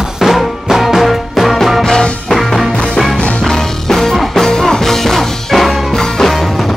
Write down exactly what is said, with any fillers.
(no speech)